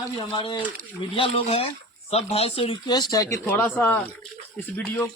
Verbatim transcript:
अभी हमारे मीडिया लोग हैं, सब भाई से रिक्वेस्ट है कि थोड़ा सा इस वीडियो